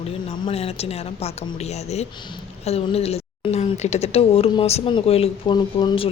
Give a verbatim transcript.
முடியும், நம்ம நினச்ச நேரம் பார்க்க முடியாது. அது ஒன்றும் இதில் நாங்கள் கிட்டத்தட்ட ஒரு மாதம் அந்த கோயிலுக்கு போகணும் போகணுன்னு சொல்லி